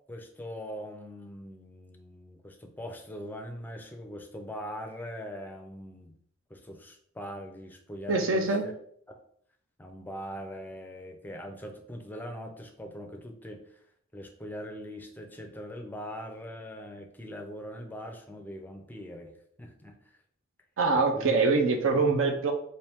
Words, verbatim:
questo, mm, questo posto dove vanno in Messico, questo bar, è un- questo bar di Sì, sì, sì. spogliarelliste, è un bar eh, che a un certo punto della notte scoprono che tutte le spogliarelliste, eccetera, del bar, eh, chi lavora nel bar sono dei vampiri. E Ah, ok, quindi quindi è proprio un bel plot